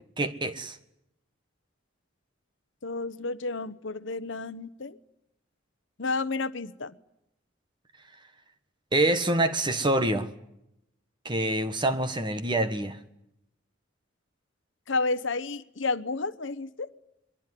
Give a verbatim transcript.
¿Qué es? Todos lo llevan por delante. No, dame una pista. Es un accesorio que usamos en el día a día. ¿Cabeza y, y agujas, me dijiste?